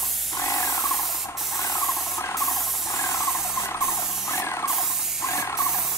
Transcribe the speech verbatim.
(no speech)